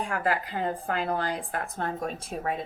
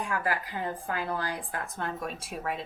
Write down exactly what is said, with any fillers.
I have that kind of finalized, that's when I'm going to write it